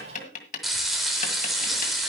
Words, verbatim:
(no speech)